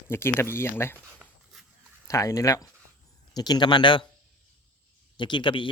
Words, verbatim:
อย่ากินกับอีอย่างเลยถ่ายอยู่นี่แล้วอย่ากินกับมันเด้ออย่ากินกับอี